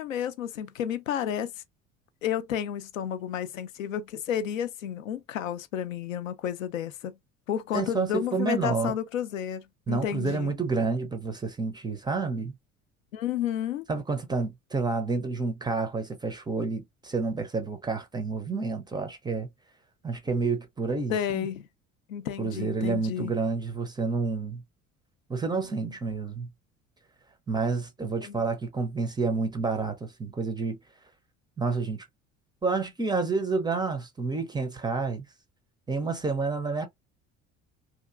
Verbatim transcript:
mesmo, assim, porque me parece eu tenho um estômago mais sensível que seria assim um caos pra mim ir numa coisa dessa por É conta só da se for movimentação menor. do cruzeiro. Não, o cruzeiro é Entendi. muito grande para você sentir, sabe? Uhum. Sabe quando você tá, sei lá, dentro de um carro, aí você fecha o olho e você não percebe que o carro tá em movimento? Eu acho que é, acho que é meio que por aí, sabe? Sei. O Entendi, cruzeiro, ele é muito entendi. grande, você não, você não sente mesmo. Mas eu vou te falar que compensa e é muito barato, assim, coisa de, nossa, gente, eu acho que às vezes eu gasto mil e quinhentos reais em uma semana na minha